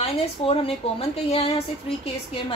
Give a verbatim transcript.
minus four हमने common किया है यहाँ से, थ्री के स्क्वायर